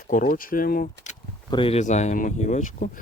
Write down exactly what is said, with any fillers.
вкорочуємо, прирізаємо гілочку.